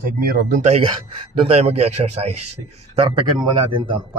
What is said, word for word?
Side mirror, doon tayo, doon tayo mag-exercise. Perfectin mo natin to.